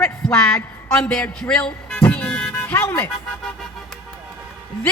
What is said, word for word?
flag on their drill team helmets.